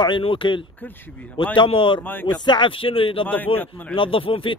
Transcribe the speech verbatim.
وكل كل شيء بيها، والتمر والسعف شنو ينظفون ينظفون فيه